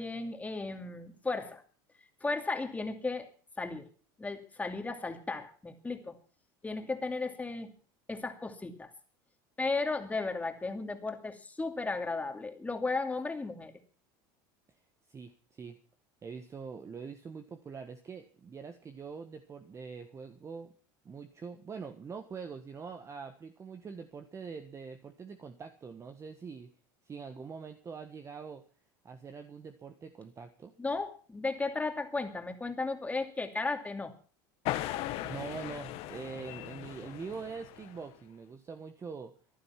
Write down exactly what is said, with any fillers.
eh, fuerza. Fuerza y tienes que salir, salir a saltar, ¿me explico? Tienes que tener ese, esas cositas. Pero de verdad que es un deporte súper agradable. Lo juegan hombres y mujeres. Sí, sí. He visto, lo he visto muy popular. Es que vieras que yo depor- de juego mucho, bueno, no juego, sino aplico mucho el deporte de, de deportes de contacto. No sé si, si en algún momento has llegado a hacer algún deporte de contacto. No, ¿de qué trata? Cuéntame, cuéntame. ¿Es que karate? No. No, no. Eh, el, el mío es kickboxing. Me gusta mucho